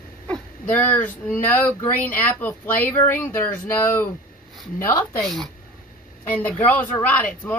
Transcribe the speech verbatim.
There's no green apple flavoring. There's no nothing. And the girls are right. It's more